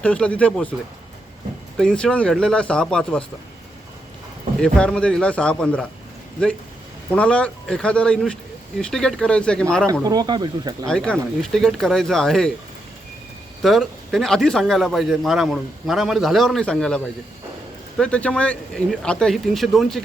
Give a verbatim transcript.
अठ्ठावीसला तिथे पोचले. तर इन्सिडंट घडलेला आहे सहा पाच वाजता. एफ आय आरमध्ये लिहिला सहा पंधरा. जे कोणाला एखाद्याला इन्व्हेस्ट इन्स्टिगेट करायचं आहे की मारा म्हणून का भेटू शकला, ऐका ना, इन्स्टिगेट करायचं आहे तर त्याने आधी सांगायला पाहिजे मारा म्हणून, मारामारी झाल्यावर नाही सांगायला पाहिजे. तर त्याच्यामुळे आता ही तीनशे दोनची